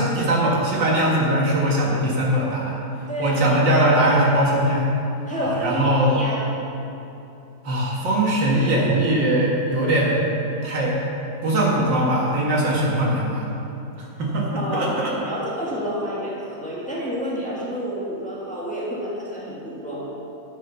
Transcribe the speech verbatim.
第三个西白那样子的人是我想的第三个答案。我讲的第二个答案是包青天，然后啊，《封神演义》有点太不算古装吧，那应该算神话片吧。然后这么说的话也可以，但是如果你要是那种古装的话，我也会把它算成古装。